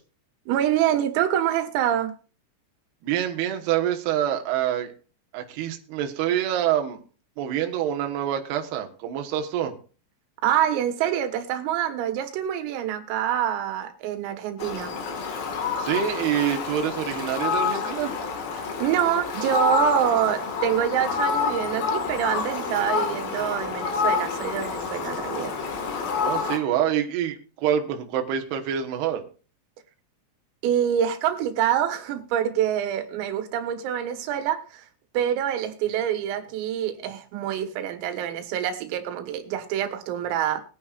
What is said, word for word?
Muy bien, ¿y tú cómo has estado? Bien, bien, sabes, Ah, ah, aquí s- me estoy am, moviendo a una nueva casa. ¿Cómo estás tú? Ay, ¿en serio? ¿Te estás mudando? Yo estoy muy bien acá en Argentina. Sí, ¿y tú eres originario de Argentina? No, yo tengo ya ocho años viviendo aquí, pero antes estaba viviendo en Venezuela. Soy de Venezuela en realidad. Oh, sí, wow. ¿Y, y cuál, cuál país prefieres mejor? Y es complicado porque me gusta mucho Venezuela, pero el estilo de vida aquí es muy diferente al de Venezuela, así que como que ya estoy acostumbrada.